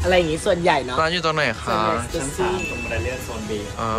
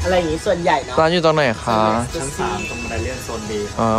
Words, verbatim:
อะไรอย่างงี้ส่วนใหญ่เนาะร้านอยู่ตรงไหนคะชั้นสามตรงบันไดเลื่อนโซน B